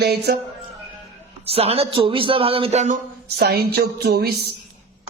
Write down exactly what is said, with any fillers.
द्यायचं. सहा न चोवीस ला भागा मित्रांनो, साईन चौक चोवीस